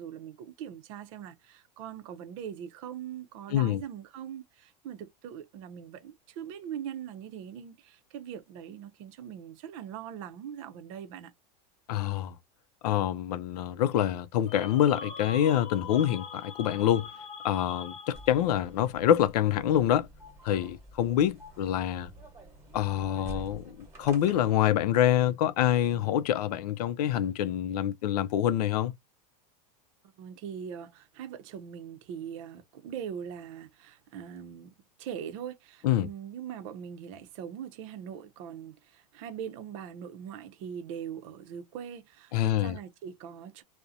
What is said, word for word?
Dù là mình cũng kiểm tra xem là con có vấn đề gì không, có đái Ừm. dầm không, nhưng mà thực tự là mình vẫn chưa biết nguyên nhân là như thế, nên cái việc đấy nó khiến cho mình rất là lo lắng dạo gần đây bạn ạ. Ờ, ờ, mình, ờ, rất là thông cảm với lại cái, ơ, tình huống hiện tại của bạn luôn. Ờ, chắc chắn là nó phải rất là căng thẳng luôn đó. Thì không biết là, ờ, không biết là ngoài bạn ra có ai hỗ trợ bạn trong cái hành trình làm làm phụ huynh này hông? Ờ, thì, ờ, hai vợ chồng mình thì, ờ, cũng đều là, à, trẻ thôi, Ừm. ừm, nhưng mà bọn mình thì lại sống ở trên Hà Nội, còn hai bên ông bà nội ngoại thì đều ở dưới quê. Thành ra À. là chỉ có ch